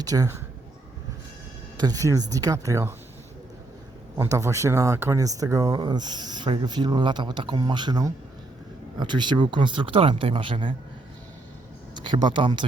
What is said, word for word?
Widzicie ten film z DiCaprio. On tam właśnie na koniec tego swojego filmu latał taką maszyną. Oczywiście był konstruktorem tej maszyny. Chyba tam coś